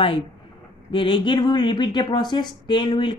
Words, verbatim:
five. Then again we will repeat the process. ten will